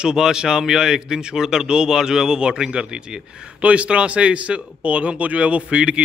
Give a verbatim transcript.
सुबह शाम या एक दिन छोड़कर दो बार जो है वो वाटरिंग कर दीजिए। तो इस तरह से इस पौधों को जो है वो फीड की